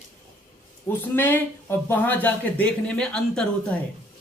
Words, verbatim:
उसमें और वहां जाके देखने में अंतर होता है।